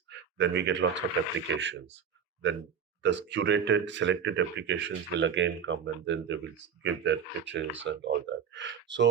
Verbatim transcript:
then we get lots of applications. Then the curated, selected applications will again come, and then they will give their pitches and all that. So